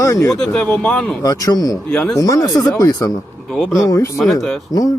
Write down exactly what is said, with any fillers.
Вводите в оману. А чому? Я не У знаю, мене все я... записано. Добре, ну, і все. У мене теж. Ну,